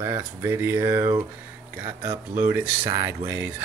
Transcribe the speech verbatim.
Last video got uploaded sideways.